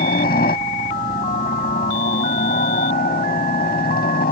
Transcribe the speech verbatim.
(no speech)